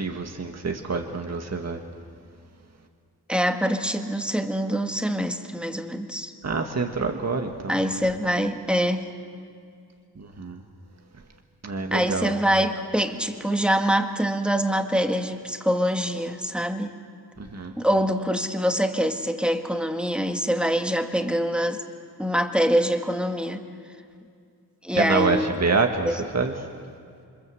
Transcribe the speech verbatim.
livro, assim, que você escolhe pra onde você vai? É a partir do segundo semestre, mais ou menos. Ah, você entrou agora, então. Aí você vai, é. Ai, Aí você legal. vai, pe- tipo, já matando as matérias de psicologia, sabe? Uhum. Ou do curso que você quer. Se você quer economia, aí você vai já pegando as matérias de economia. E É na aí. U F B A que você faz?